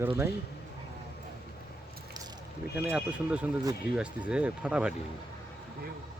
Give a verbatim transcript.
কারণ নাই এখানে এত সুন্দর সুন্দর যে ভিউ আসতেছে ফাটাফাটি ভিউ